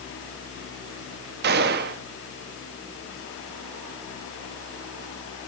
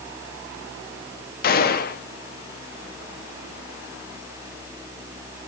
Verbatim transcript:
(no speech)